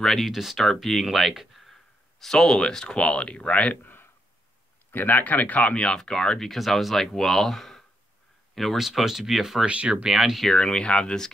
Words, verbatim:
ready to start being like soloist quality, right? And that kind of caught me off guard because I was like, well, you know, we're supposed to be a first year band here and we have this